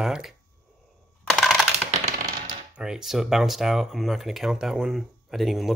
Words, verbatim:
back. All right, so it bounced out. I'm not going to count that one. I didn't even look